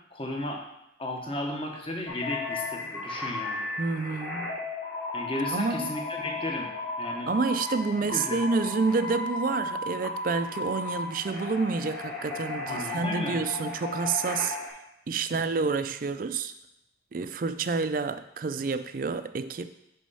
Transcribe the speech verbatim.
koruma altına alınmak üzere yedek listede. Düşün yani. Hı hı. Yani gelirsen Ama kesinlikle beklerim. Yani ama işte bu mesleğin özünde de bu var. Evet, belki on yıl bir şey bulunmayacak hakikaten. Sen de aynen. diyorsun çok hassas işlerle uğraşıyoruz. E, Fırçayla kazı yapıyor ekip.